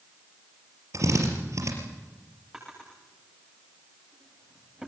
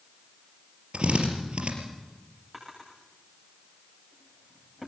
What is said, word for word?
(no speech)